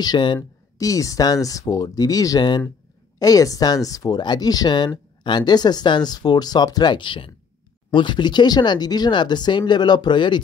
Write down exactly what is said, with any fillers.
D stands for division, A stands for addition, and S stands for subtraction. Multiplication and division have the same level of priority